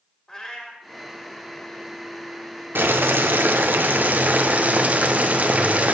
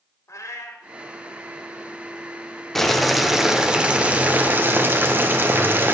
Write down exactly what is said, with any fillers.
(no speech)